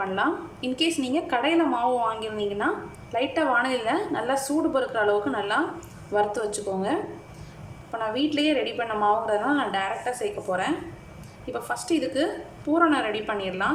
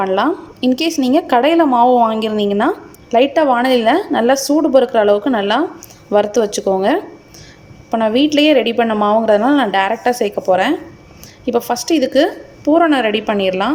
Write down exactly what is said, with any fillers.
பண்ணலாம். இன்கேஸ் நீங்கள் கடையில் மாவு வாங்கியிருந்தீங்கன்னா லைட்டாக வானலியில் நல்லா சூடு பொறுக்கிற அளவுக்கு நல்லா வறுத்து வச்சுக்கோங்க. இப்போ நான் வீட்லேயே ரெடி பண்ண மாவுங்கிறதுனால நான் டேரெக்டாக சேர்க்க போகிறேன். இப்போ ஃபஸ்ட்டு இதுக்கு பூரணம் ரெடி பண்ணிடலாம்.